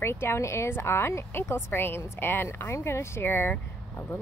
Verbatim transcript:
breakdown is on ankle sprains, and I'm going to share a little